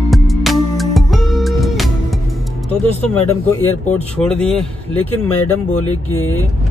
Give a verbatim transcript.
तो दोस्तों मैडम को एयरपोर्ट छोड़ दिए, लेकिन मैडम बोले कि